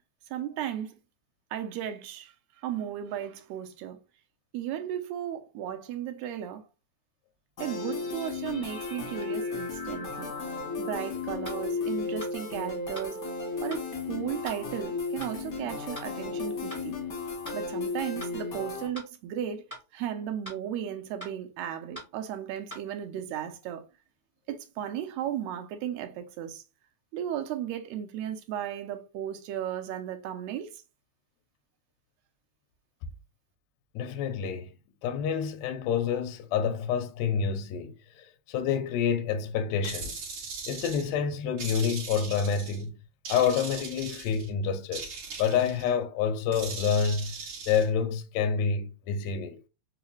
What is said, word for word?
Sometimes I judge a movie by its poster. Even before watching the trailer, a good poster makes me curious instantly. Bright colors, interesting characters, or a cool title can also catch your attention quickly. But sometimes the poster looks great and the movie ends up being average or sometimes even a disaster. It's funny how marketing affects us. Do you also get influenced by the posters and the thumbnails? Definitely. Thumbnails and posters are the first thing you see, so they create expectations. If the designs look unique or dramatic, I automatically feel interested. But I have also learned their looks can be deceiving.